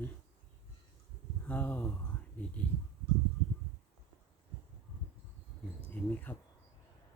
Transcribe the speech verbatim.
โอ้ดีๆเห็นไหมครับ